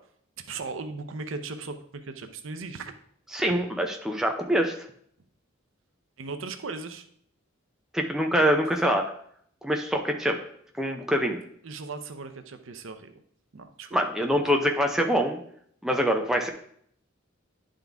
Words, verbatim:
Tipo, só vou comer ketchup só para comer ketchup. Isso não existe. Sim, mas tu já comeste. Em outras coisas. Tipo, nunca, nunca sei lá, comeste só ketchup. Tipo, um bocadinho. Gelado de sabor a ketchup ia ser horrível. Não, desculpa. Mano, eu não estou a dizer que vai ser bom. Mas agora, o que vai ser...